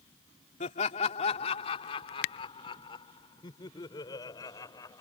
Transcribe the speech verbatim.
(no speech)